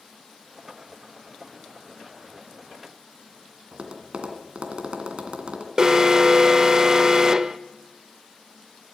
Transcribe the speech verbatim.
(no speech)